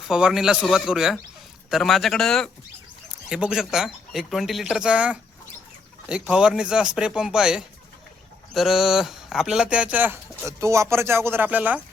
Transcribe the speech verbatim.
फवारणीला सुरुवात करूया. तर माझ्याकडं हे बघू शकता एक ट्वेंटी लिटरचा एक फवारणीचा स्प्रे पंप आहे. तर आपल्याला त्याच्या तो वापरायच्या अगोदर आपल्याला